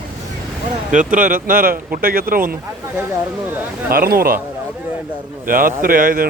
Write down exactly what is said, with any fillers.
എത്ര രത്നാര കുട്ടയ്ക്ക് എത്ര വന്നു? അറുന്നൂറാ? രാത്രി ആയതുകൊണ്ട്